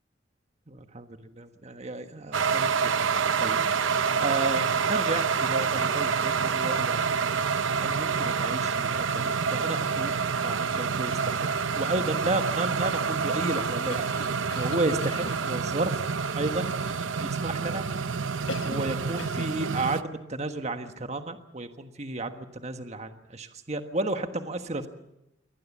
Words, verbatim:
الحمد لله. يعني يعني آه، تمام جدًا. طيب آآ نرجع إلى البيت مثلًا وإلى هل يمكن العيش من أفضل؟ فأنا أقول نعم زوجي يستحق، وأيضًا لا لا لا نقول بأي الأحوال لا يستحق، وهو يستحق والظرف أيضًا يسمح لنا، ويكون فيه عدم التنازل عن الكرامة، ويكون فيه عدم التنازل عن الشخصية، ولو حتى مؤثرة